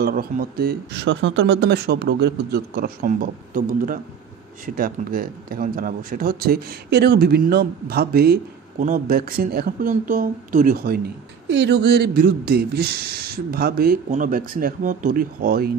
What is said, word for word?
আল্লাহর রহমতে সচেতনতার মাধ্যমে সব রোগের প্রতিরোধ করা সম্ভব। তো বন্ধুরা, সেটা আপনাকে এখন জানাবো। সেটা হচ্ছে এই রোগের বিভিন্নভাবে কোনো ভ্যাকসিন এখন পর্যন্ত তৈরি হয়নি। এই রোগের বিরুদ্ধে বিশেষভাবে কোনো ভ্যাকসিন এখনও তৈরি হয়নি।